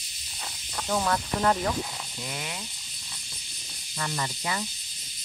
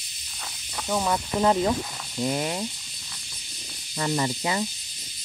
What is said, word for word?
今日も暑くなるよ。ねえ。まんまるちゃん。